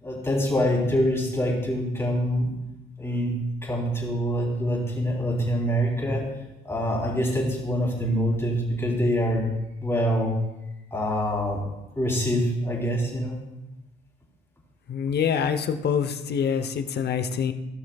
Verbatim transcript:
Uh, that's why tourists like to come in, come to La- Latin Latin America. Uh, I guess that's one of the motives because they are well uh, received. I guess you know. Yeah, I suppose yes, it's a nice thing.